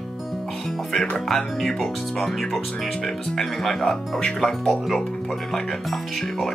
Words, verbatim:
oh, my favourite. And new books as well, new books and newspapers, anything like that. I wish you could like bottle it up and put it in like an aftershave or like